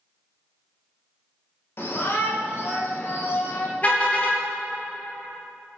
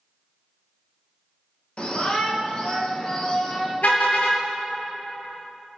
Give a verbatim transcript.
(no speech)